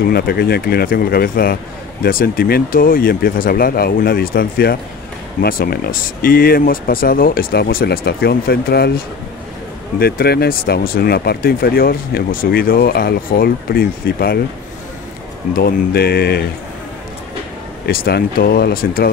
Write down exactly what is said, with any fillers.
Una pequeña inclinación con la cabeza de asentimiento y empiezas a hablar a una distancia más o menos. Y hemos pasado, estamos en la estación central de trenes, estamos en una parte inferior, hemos subido al hall principal donde están todas las entradas